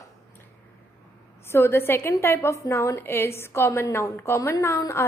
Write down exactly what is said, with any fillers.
So the second type of noun is common noun. Common noun are